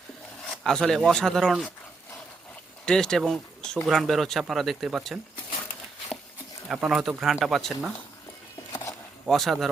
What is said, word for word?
আসলে অসাধারণ টেস্ট এবং সুঘ্রাণ বের হচ্ছে, আপনারা দেখতে পাচ্ছেন। আপনারা হয়তো ঘ্রাণটা পাচ্ছেন না, অসাধারণ।